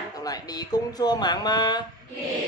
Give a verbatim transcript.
đọc lại， 你工作忙吗？